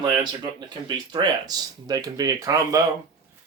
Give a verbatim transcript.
lands are going, can be threats. They can be a combo.